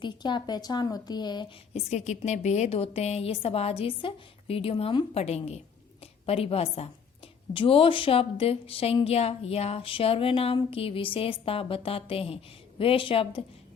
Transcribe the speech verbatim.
क्या पहचान होती है, इसके कितने भेद होते हैं, ये सब आज इस वीडियो में हम पढ़ेंगे। परिभाषा: जो शब्द संज्ञा या सर्वनाम की विशेषता बताते हैं वे शब्द